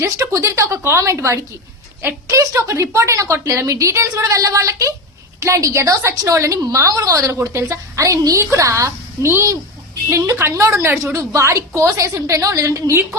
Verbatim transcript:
Just కుదిరితే ఒక comment వాడికి అట్లీస్ట్ ఒక రిపోర్ట్ అయినా కొట్టలేదా? మీ డీటెయిల్స్ కూడా వెళ్ళ వాళ్ళకి. ఇట్లాంటి ఏదో సచ్చిన వాళ్ళని మామూలుగా వదలకూడదు తెలుసా? అరే నీకురా, నీ నిన్ను కన్నోడున్నాడు చూడు, వాడికి కోసేసి ఉంటేనో లేదంటే నీకు